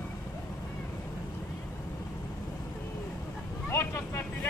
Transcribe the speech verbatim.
otto